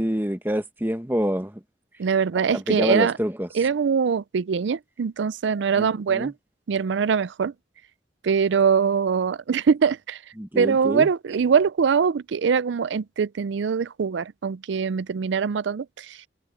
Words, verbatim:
Sí, de cada tiempo La verdad es que aplicaba los era, trucos. era como pequeña, entonces no era tan buena. Ujú. Mi hermano era mejor, pero, Ok, ok. pero bueno, igual lo jugaba porque era como entretenido de jugar, aunque me terminaran matando.